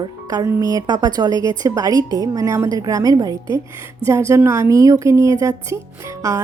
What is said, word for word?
কারণ মেয়ের পাপা চলে গেছে বাড়িতে, মানে আমাদের গ্রামের বাড়িতে, যার জন্য আমিই ওকে নিয়ে যাচ্ছি। আর